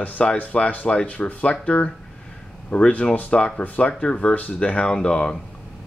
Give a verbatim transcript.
size flashlights reflector, original stock reflector versus the Hound Dog.